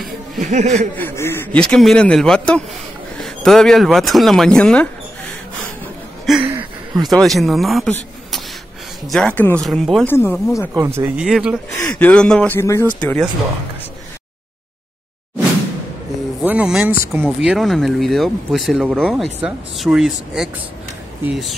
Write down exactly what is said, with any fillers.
Y es que miren, el vato, todavía el vato en la mañana me estaba diciendo, no, pues ya que nos reembolsen nos vamos a conseguirla. Yo andaba haciendo esas teorías locas. Eh, bueno, mens, como vieron en el video, pues se logró, ahí está, Series X y